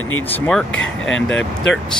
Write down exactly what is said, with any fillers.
It needs some work, and the dirt's